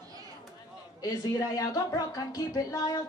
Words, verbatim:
Is either you go broke and keep it loyal